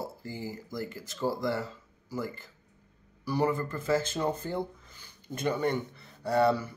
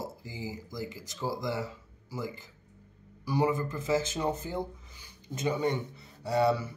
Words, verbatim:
the like it's got the like more of a professional feel. Do you know what I mean? Um,